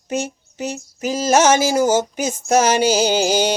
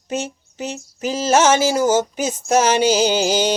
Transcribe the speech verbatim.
P P పిల్లా నిన్ను ఒప్పిస్తానే.